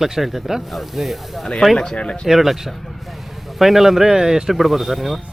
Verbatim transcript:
ಲಕ್ಷ ಹೇಳ್ತಿದ್ರಾ? ಎರಡು ಲಕ್ಷ ಎರಡು ಲಕ್ಷ ಫೈನಲ್ ಅಂದರೆ ಎಷ್ಟಕ್ಕೆ ಬಿಡ್ಬೋದು ಸರ್ ನೀವು?